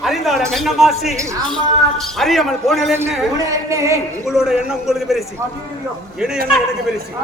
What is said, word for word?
அறிந்தோட என்ன மாசி அறியாமல் போனல் என்ன உங்களோட எண்ணம் உங்களுக்கு பெருசு என்ன எண்ணம் எனக்கு பெருசு